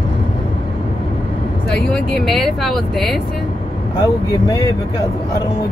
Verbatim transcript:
So you wouldn't get mad if I was dancing? I would get mad because I don't want